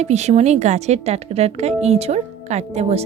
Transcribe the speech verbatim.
পিসিমণি গাছের টাটকা টাটকা এঁচড় কাটতে বসে